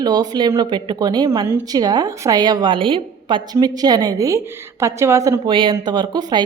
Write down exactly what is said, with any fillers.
లో ఫ్లేమ్లో పెట్టుకొని మంచిగా ఫ్రై అవ్వాలి. పచ్చిమిర్చి అనేది పచ్చివాసన పోయేంత వరకు ఫ్రై